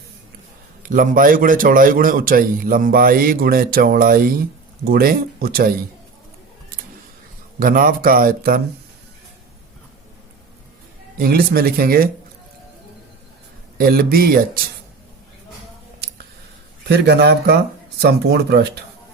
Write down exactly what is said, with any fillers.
लंबाई गुणे चौड़ाई गुणे ऊंचाई, लंबाई गुणे चौड़ाई गुणे ऊंचाई। घनाभ का आयतन इंग्लिश में लिखेंगे एल बी एच। फिर घनाभ का संपूर्ण पृष्ठ,